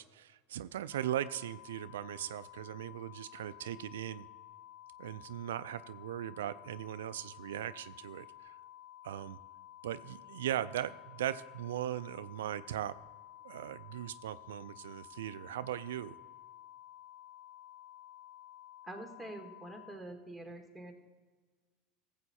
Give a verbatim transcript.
Sometimes I like seeing theater by myself because I'm able to just kind of take it in and to not have to worry about anyone else's reaction to it. Um, but yeah, that that's one of my top uh, goosebump moments in the theater. How about you? I would say one of the theater experience